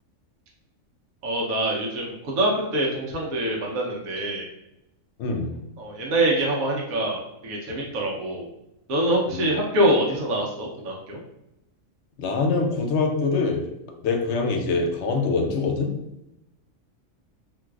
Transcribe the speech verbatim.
어, 나 요즘 고등학교 때 동창들 만났는데, 응. 어, 옛날 얘기하고 하니까 되게 재밌더라고. 너는 혹시 음. 학교 어디서 나왔어? 고등학교? 나는 고등학교를 내 고향이 이제 강원도 원주거든.